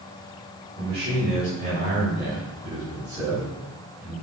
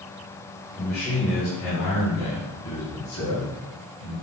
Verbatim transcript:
The machine is an Iron Man, it has been said.